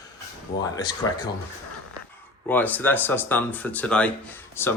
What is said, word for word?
Right, let's crack on. Right, so that's us done for today. So